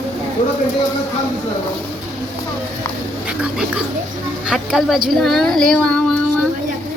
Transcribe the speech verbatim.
हात काल बाजूला ले वा वा वा